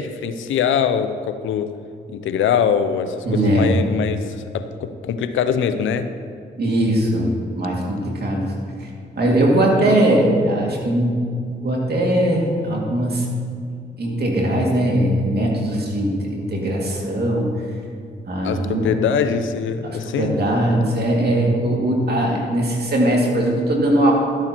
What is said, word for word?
diferencial, cálculo integral, essas coisas é. mais, mais complicadas mesmo, né? Isso, mais complicadas. Mas eu vou até, acho que vou até algumas integrais, né? Métodos de integração. As a, propriedades? As assim? propriedades. É, é, o, a, nesse semestre, por exemplo, eu estou dando uma